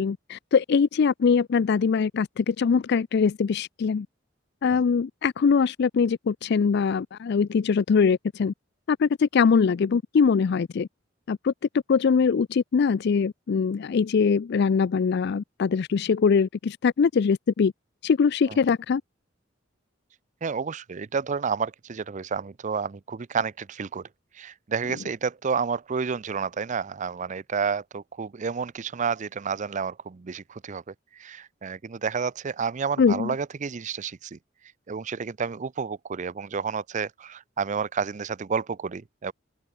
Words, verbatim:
তো এই যে আপনি আপনার দাদিমায়ের কাছ থেকে চমৎকার একটা রেসিপি শিখলেন। আম এখনো আসলে আপনি যে করছেন বা আ ঐতিহ্যটা ধরে রেখেছেন। আপনার কাছে কেমন লাগে এবং কি মনে হয় যে আ প্রত্যেকটা প্রজন্মের উচিত না যে উম এই যে রান্না-বান্না তাদের আসলে শেকড়ের কিছু থাকে না যে রেসিপি সেগুলো শিখে হুম। রাখা? হ্যাঁ, অবশ্যই। এটা ধরেন আমার ক্ষেত্রে যেটা হয়েছে আমি তো আমি খুবই কানেক্টেড ফিল করি। দেখা গেছে এটা তো আমার প্রয়োজন ছিল না, তাই না? আ মানে এটা তো খুব এমন কিছু না যে এটা না জানলে আমার খুব বেশি ক্ষতি হবে। হ্যাঁ, কিন্তু দেখা যাচ্ছে আমি আমার হুম, ভালো লাগা থেকেই জিনিসটা শিখছি। এবং সেটা কিন্তু আমি উপভোগ করি এবং যখন হচ্ছে আমি আমার কাজিনদের সাথে গল্প করি